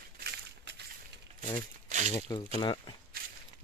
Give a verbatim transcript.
Đấy, ini aku kena